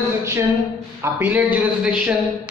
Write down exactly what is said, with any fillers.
jurisdiction, appellate jurisdiction,